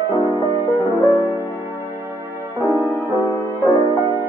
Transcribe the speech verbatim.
(no speech)